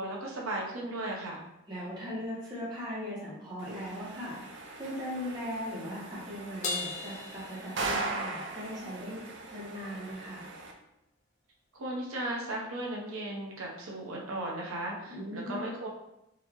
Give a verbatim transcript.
แล้วก็สบายขึ้นด้วยอะค่ะแล้วถ้าเลือกเสื้อผ้าในสังเคราะห์แล้วอะค่ะคุณจะดูแลหรือว่าซักยังไงจะกับประจำวันให้ได้ใช้ได้นานๆนะคะควรที่จะซักด้วยน้ำเย็นกับสบู่อ่อนๆนะคะอืแล้วก็ไม่มควร